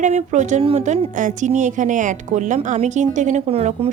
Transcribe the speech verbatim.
আমি প্রয়োজন মতন চিনি এখানে অ্যাড করলাম। আমি কিন্তু এখানে কোনো রকম